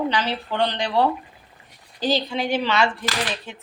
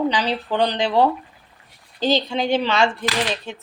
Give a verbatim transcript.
আমি ফোড়ন দেব। এই এখানে যে মাছ ভেজে রেখেছি